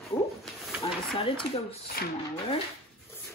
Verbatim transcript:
Oh, I decided to go smaller.